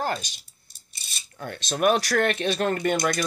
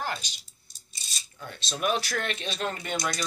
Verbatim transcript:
surprised. Alright, so Meltrick is going to be in regular